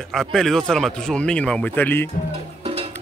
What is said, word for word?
appel ezosala toujours mingi na makambo etali